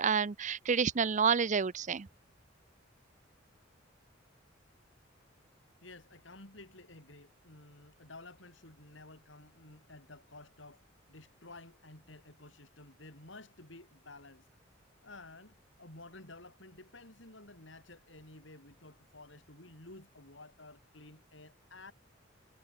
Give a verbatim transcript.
and traditional knowledge, I would say. Yes, I completely agree. Mm, development should never come mm, at the cost of destroying entire ecosystem. There must be balance. And a modern development depending on the nature anyway. Without forest, we lose water, clean air,